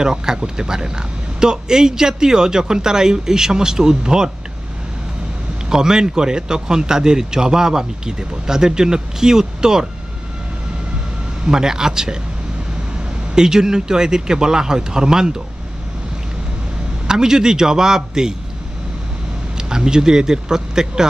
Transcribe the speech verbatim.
রক্ষা করতে পারে না। তো এই জাতীয় যখন তারা এই এই সমস্ত উদ্ভট কমেন্ট করে তখন তাদের জবাব আমি কি দেব, তাদের জন্য কি উত্তর মানে আছে। এই জন্যই তো এদেরকে বলা হয় ধর্মান্ধ। আমি যদি জবাব দেই, আমি যদি এদের প্রত্যেকটা